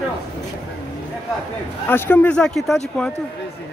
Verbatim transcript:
Acho que a mesa aqui tá de quanto?